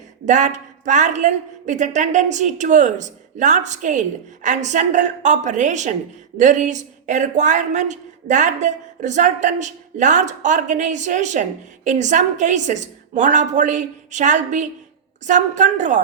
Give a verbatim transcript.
that parallel with a tendency towards large-scale and central operation, there is a requirement that the resultant large organization, in some cases monopoly, shall be some control